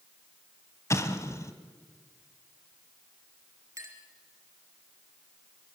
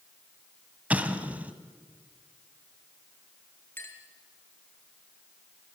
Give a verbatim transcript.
(no speech)